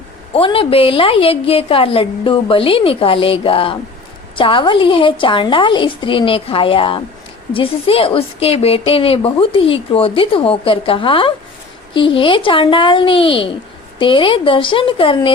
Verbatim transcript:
उन बेला यज्ञ का लड्डू बलि निकालेगा। चावल यह चांडाल स्त्री ने खाया, जिससे उसके बेटे ने बहुत ही क्रोधित होकर कहा कि हे चांडालनी, तेरे दर्शन करने